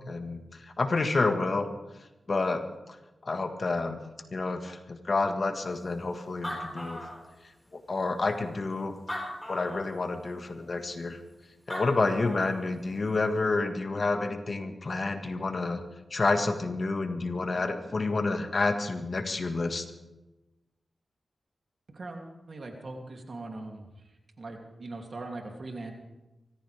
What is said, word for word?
and I'm pretty sure it will, but I hope that, you know, if if God lets us, then hopefully we could do or I could do what I really wanna do for the next year. And what about you, man? Do do you ever do you have anything planned? Do you wanna try something new, and do you wanna add it what do you wanna add to next year list? I'm currently like focused on um like you know starting like a freelance